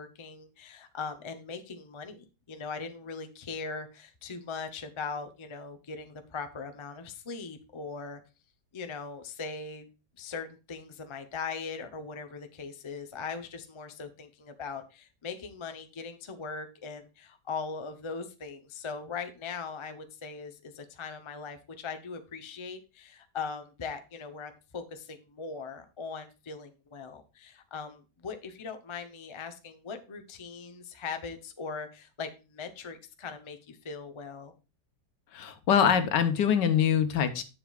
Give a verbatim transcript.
working, um, and making money. You know, I didn't really care too much about, you know, getting the proper amount of sleep or, you know, say certain things in my diet or whatever the case is. I was just more so thinking about making money, getting to work and all of those things. So right now I would say is is a time in my life which I do appreciate, um, that, you know, where I'm focusing more on feeling well. Um, what, if you don't mind me asking, what routines, habits, or like metrics kind of make you feel well? Well, I've I'm doing a new tai chi